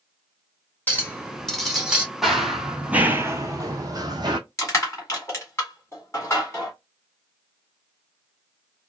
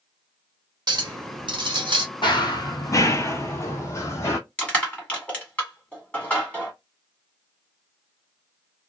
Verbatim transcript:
(no speech)